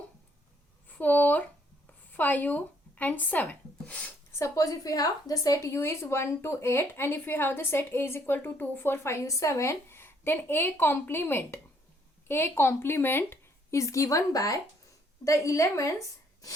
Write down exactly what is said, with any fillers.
four, five and seven. Suppose if you have the set U is one to eight and if you have the set A is equal to two, four, five, seven, then A complement, A complement is given by the elements